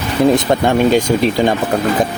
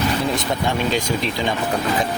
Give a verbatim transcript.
Yung spot namin guys, so dito napakagugat.